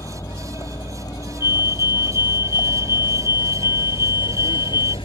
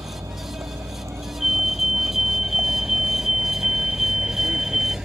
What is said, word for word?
(no speech)